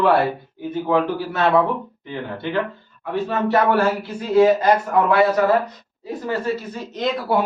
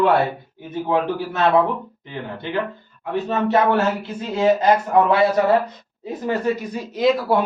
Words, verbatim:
Y is equal to कितना है बाबू, तीन है। ठीक है, अब इसमें हम क्या बोले हैं कि किसी एक्स और वाई अचर है, इसमें से किसी एक को हम